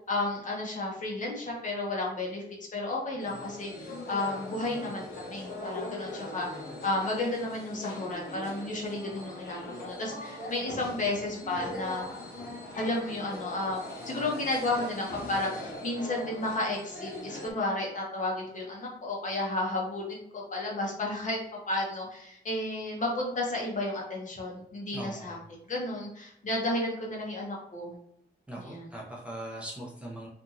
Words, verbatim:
um, ano siya, freelance siya pero walang benefits. Pero okey lang kasi, um, buhay naman kami, parang gano'n. Tsaka, ah, maganda naman yung sahuran, parang usually gano'n yung inaano ko 'no. Ta's may isang beses pa na alam mo yung ano, ah, siguro ang ginagawa ko na lang pa para minsan din maka-exit is kunwari tatawagin ko yung anak ko o kaya hahabulin ko palabas para kahit papaano, eh, mapunta sa iba yung atensyon, hindi na Oo. sa'kin, gano'n. Dadahilan ko na lang yung anak ko, Naku, ayan. napaka-smooth namang